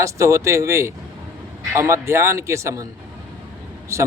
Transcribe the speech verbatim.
अस्त होते हुए और मध्याह्न के समान